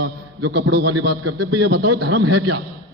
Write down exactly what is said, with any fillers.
जो कपड़ों वाली बात करते हैं, ये बताओ धर्म है क्या?